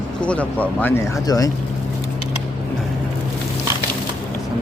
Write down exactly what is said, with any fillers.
그거 잡고 많이 하죠.